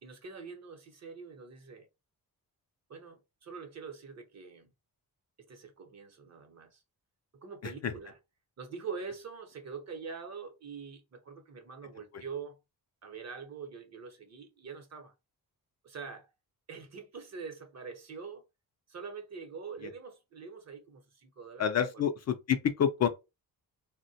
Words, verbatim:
Y nos queda viendo así serio y nos dice: "Bueno, solo le quiero decir de que este es el comienzo nada más". Fue como película. Nos dijo eso, se quedó callado y me acuerdo que mi hermano Y se fue. volteó a ver algo, yo yo lo seguí y ya no estaba. O sea, el tipo se desapareció, solamente llegó, le Bien. dimos le dimos ahí como sus cinco A dólares dar su su típico co